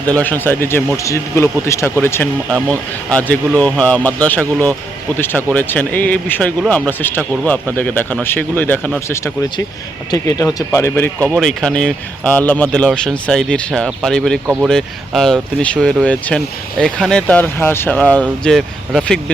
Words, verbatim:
দেলোয়ার হোসেন সাঈদী যে মসজিদগুলো প্রতিষ্ঠা করেছেন, যেগুলো মাদ্রাসাগুলো প্রতিষ্ঠা করেছেন, এই এই বিষয়গুলো আমরা চেষ্টা করব আপনাদেরকে দেখানোর, সেগুলোই দেখানোর চেষ্টা করেছি। ঠিক এটা হচ্ছে পারিবারিক কবর। এখানে আল্লামা দেলোয়ার হোসেন সাঈদীর পারিবারিক কবরে তিনি শুয়ে রয়েছেন। এখানে তার যে রফিক